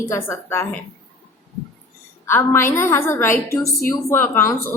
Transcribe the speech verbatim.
कर सकता है। A minor has a right to sue for accounts